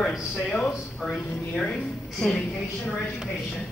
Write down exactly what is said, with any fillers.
in sales or engineering, communication or education,